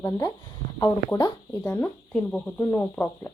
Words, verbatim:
ಬಂದರೆ ಅವರು ಕೂಡ ಇದನ್ನು ತಿನ್ನಬಹುದು, ನೋ ಪ್ರಾಬ್ಲಮ್.